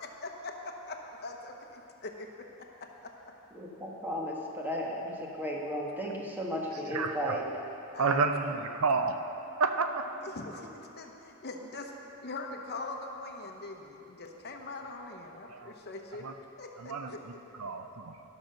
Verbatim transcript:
That's okay too. I promise, but I, it was a great room. Thank you so much for the invite. I was under the call. Just, you heard the call of the wind, didn't you? You just came right on in. I appreciate you. I'm under the call.